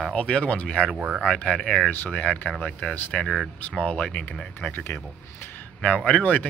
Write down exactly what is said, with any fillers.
Uh, all the other ones we had were iPad Airs, so they had kind of like the standard small lightning conne connector cable. Now, I didn't really think